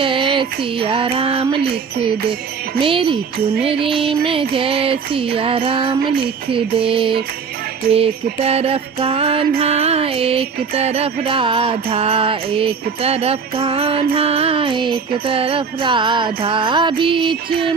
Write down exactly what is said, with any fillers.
जय सिया राम लिख दे, मेरी चुनरी में जय सिया राम लिख दे। एक तरफ कान्हा एक तरफ राधा, एक तरफ कान्हा एक तरफ राधा, बीच